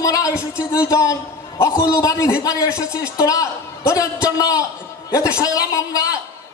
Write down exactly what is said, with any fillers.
আমরা এসেছি দুইজন অকুল বাড়ি ভিপারে এসেছিস তোরা, তোদের জন্য এতে সাইলাম আমরা।